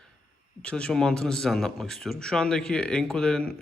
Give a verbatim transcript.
Çalışma mantığını size anlatmak istiyorum. Şu andaki encoder'in